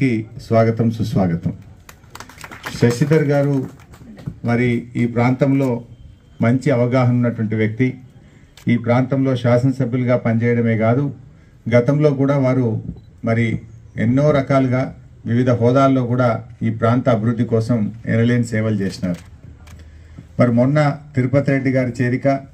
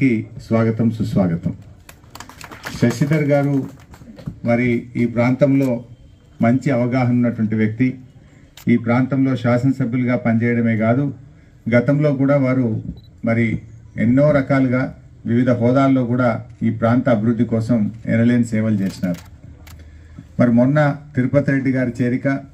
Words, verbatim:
స్వాగతం సుస్వాగతం. శశిధర్ గారు మరి ఈ ప్రాంతంలో మంచి అవగాహన ఉన్నటువంటి వ్యక్తి. ఈ ప్రాంతంలో శాసనసభ్యులుగా పనిచేయడమే కాదు, గతంలో కూడా వారు మరి ఎన్నో రకాలుగా వివిధ హోదాల్లో కూడా ఈ ప్రాంత అభివృద్ధి కోసం ఎనలేని సేవలు చేసినారు. మరి మొన్న తిరుపతి రెడ్డి గారి చేరిక